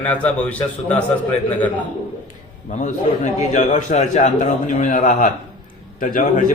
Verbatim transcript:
भविष्यात सुद्धा असाच प्रयत्न करणार. मामा दुसरी गोष्ट की जळगाव शहराच्या अंतरातून निवडून येणार आहात तर जळगाव